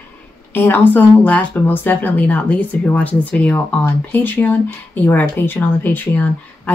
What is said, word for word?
And also, last but most definitely not least, if you're watching this video on Patreon and you are a patron on the Patreon, I